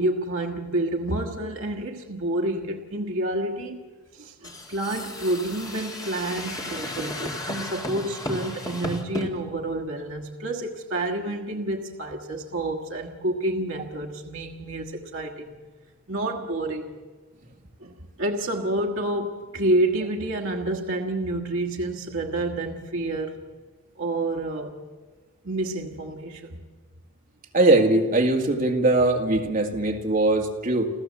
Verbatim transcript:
You can't build muscle and it's boring. It, in reality, plant protein when planned properly and support strength, energy, and overall wellness. Plus, experimenting with spices, herbs, and cooking methods make meals exciting, not boring. It's about uh, creativity and understanding nutrition rather than fear or uh, misinformation. I agree. I used to think the weakness myth was true.